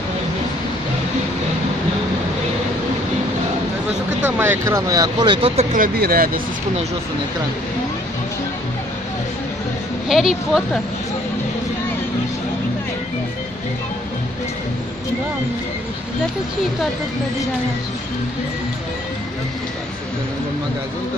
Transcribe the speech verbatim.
Ai văzut cât mai ecranul e acolo? E toată clădirea aia de sus până jos în ecran. Harry Potter. Doamne, dacă ce e toată clădirea mea? Să te în magazin.